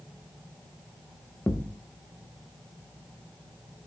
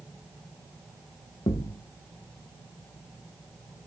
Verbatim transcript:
(no speech)